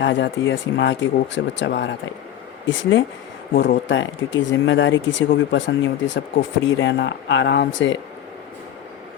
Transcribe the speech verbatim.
आ जाती है, ऐसी माँ की कोख से बच्चा बाहर आता है, इसलिए वो रोता है। क्योंकि ज़िम्मेदारी किसी को भी पसंद नहीं होती, सबको फ्री रहना, आराम से